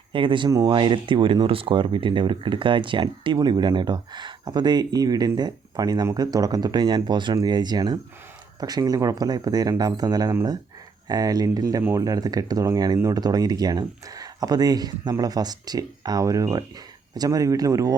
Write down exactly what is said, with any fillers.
ഏകദേശം മൂവായിരത്തി ഒരുന്നൂറ് സ്ക്വയർ ഫീറ്റിൻ്റെ ഒരു കിടക്കാഴ്ച അടിപൊളി വീടാണ് കേട്ടോ. അപ്പോൾ ഇത് ഈ വീടിൻ്റെ പണി നമുക്ക് തുടക്കം തൊട്ടേ ഞാൻ പോസ്റ്റ് ഒന്ന് വിചാരിച്ചാണ്. പക്ഷേങ്കിലും കുഴപ്പമില്ല. ഇപ്പോൾ ഇത് രണ്ടാമത്തെ നില നമ്മൾ ലിൻഡിലിൻ്റെ മുകളിൻ്റെ അടുത്ത് കെട്ട് തുടങ്ങിയാണ്, ഇന്നോട്ട് തുടങ്ങിയിരിക്കുകയാണ്. അപ്പോൾ ഇത് നമ്മളെ ഫസ്റ്റ് ആ ഒരു മച്ചന്മാർ വീട്ടിൽ ഒരുപാട്